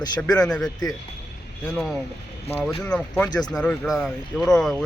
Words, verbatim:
షబ్బీర్ అనే వ్యక్తి నేను మా వదిన నాకు ఫోన్ చేస్తున్నారు ఇక్కడ ఎవరో